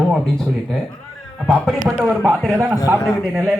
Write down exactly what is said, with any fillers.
அப்படின்னு சொல்லிட்டு அப்ப அப்படிப்பட்ட ஒரு மாத்திரை தான் நான் சாப்பிட வேண்டிய நிலை